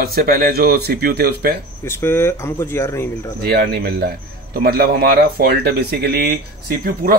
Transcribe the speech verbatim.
इससे पहले जो सीपीयू थे उस पे इस पे हमको जीआर नहीं मिल रहा था, जीआर नहीं मिल रहा है। तो मतलब हमारा फॉल्ट बेसिकली सीपीयू पूरा